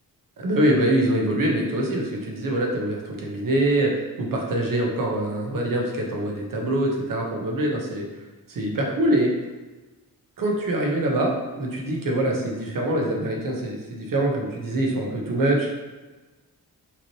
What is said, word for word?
Ah bah, oui, bah, oui, ils ont évolué, mais toi aussi, parce que tu disais, voilà, tu as ouvert ton cabinet, heu, vous partagez encore un vrai lien parce qu'elle t'envoie des tableaux et cetera pour meubler. Non, c'est c'est hyper cool et quand tu es arrivé là-bas, bah, tu dis que, voilà, c'est différent, les Américains, c'est c'est différent. Comme tu disais, ils sont un peu too much.